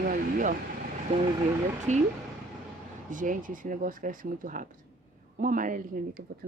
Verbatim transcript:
Ali, ó, tem um verde aqui. Gente, esse negócio cresce muito rápido. Uma amarelinha ali que eu vou tentar.